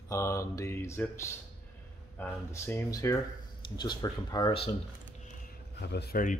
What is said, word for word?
on the zips and the seams here. And just for comparison, I have a fairly